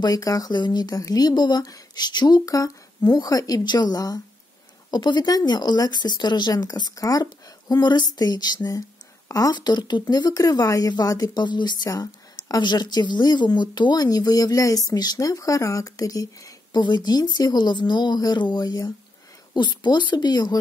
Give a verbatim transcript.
В байках Леоніда Глібова «Щука, муха і бджола». Оповідання Олекси Стороженка «Скарб» гумористичне. Автор тут не викриває вади Павлуся, а в жартівливому тоні виявляє смішне в характері, поведінці головного героя, у способі його